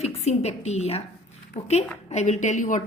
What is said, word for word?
fixing bacteria. Okay, I will tell you what